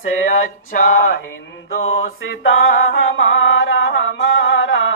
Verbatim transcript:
से अच्छा हिंदुस्तान हमारा हमारा